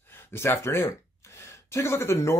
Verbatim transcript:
this afternoon. Take a look at the North